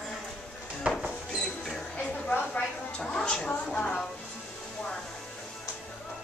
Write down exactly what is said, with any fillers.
Big bear hug. Tuck your chin for me.